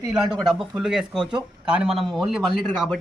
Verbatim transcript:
ఇలాంటి ఒక డబ్బు ఫుల్గా వేసుకోవచ్చు. కానీ మనం ఓన్లీ వన్ లీటర్ కాబట్టి